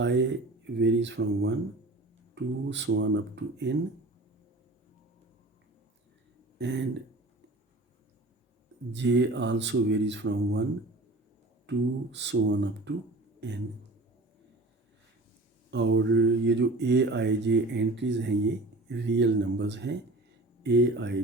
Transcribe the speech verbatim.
I varies from one to so on up to n, and j also varies from one to so on up to n. और ये जो ए आई जे entries हैं ये real numbers हैं. ए आई